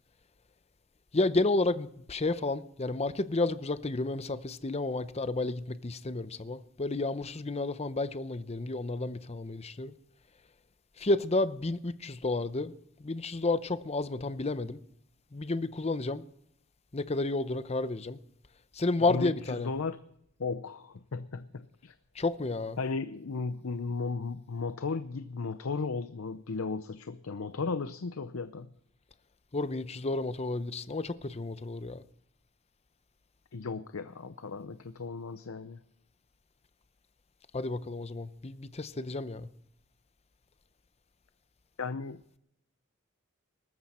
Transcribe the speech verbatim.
Ya genel olarak şeye falan yani market birazcık uzakta yürüme mesafesi değil ama markete arabayla gitmek de istemiyorum sabah. Böyle yağmursuz günlerde falan belki onunla giderim diye onlardan bir tane almayı düşünüyorum. Fiyatı da bin üç yüz dolardı. bin üç yüz dolar çok mu az mı tam bilemedim. Bir gün bir kullanacağım. Ne kadar iyi olduğuna karar vereceğim. Senin var diye bir bin üç yüz tane. dolar ok. Çok mu ya? Hani mo- motor git motor ol- bile olsa çok ya motor alırsın ki o fiyata. Doğru bin üç yüz dolara motor alabilirsin ama çok kötü bir motor olur ya. Yok ya o kadar da kötü olmaz yani. Hadi bakalım o zaman. Bir, bir test edeceğim ya. Yani